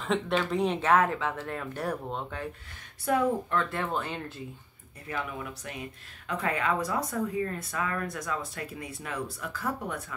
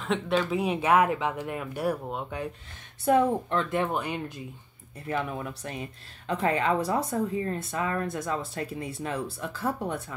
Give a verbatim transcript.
They're being guided by the damn devil, okay? So, or devil energy, if y'all know what I'm saying. Okay, I was also hearing sirens as I was taking these notes a couple of times.